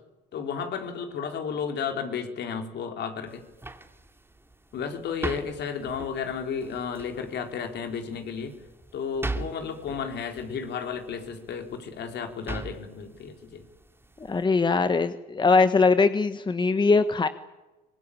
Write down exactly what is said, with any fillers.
तो वहाँ पर मतलब थोड़ा सा वो लोग ज़्यादातर बेचते हैं उसको आकर के। वैसे तो ये है कि शायद गांव वगैरह में भी लेकर के आते रहते हैं बेचने के लिए, तो वो मतलब कॉमन है। ऐसे भीड़ भाड़ वाले प्लेसेस पे कुछ ऐसे आपको ज़्यादा देखने को मिलती है चीज़ें। अरे यार ऐस- अब ऐसा लग रहा है कि सुनी हुई है, खा